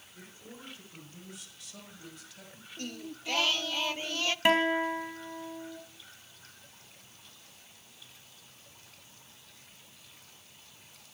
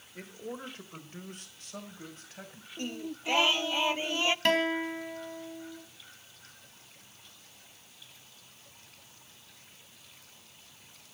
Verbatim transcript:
in order to produce some goods technically.